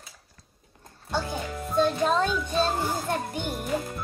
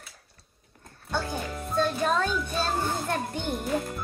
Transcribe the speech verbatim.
Okay, so Jolly Jim, he's a bee.